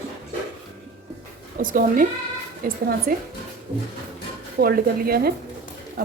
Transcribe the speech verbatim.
उसको हमने इस तरह से फोल्ड कर लिया है।